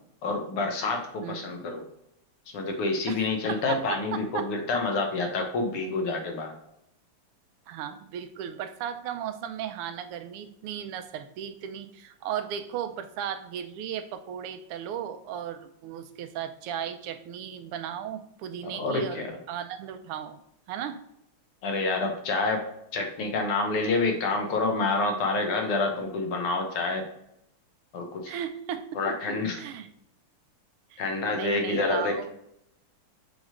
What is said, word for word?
और बरसात को हुँ। पसंद करो। उसमें देखो एसी भी नहीं चलता है, पानी भी खूब गिरता है, मज़ा भी आता है, खूब भीगो जाके बाहर। हाँ, बिल्कुल, बरसात का मौसम में हाँ, ना गर्मी इतनी, ना सर्दी इतनी और देखो बरसात गिर रही है, पकोड़े तलो और उसके साथ चाय, चटनी बनाओ पुदीने और की और क्या। आनंद उठाओ, है ना? अरे यार, अब चाय चटनी का नाम ले लिया, अब एक काम करो, मैं आ रहा हूँ तुम्हारे घर, जरा तुम कुछ बनाओ चाय और कुछ थोड़ा ठंड ठंडा जो नहीं, है कि नहीं जरा से। आओ।